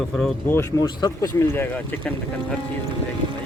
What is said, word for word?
तो फिर गोश्त मोश्त सब कुछ मिल जाएगा, चिकन विकन हर चीज़ मिल जाएगी भाई।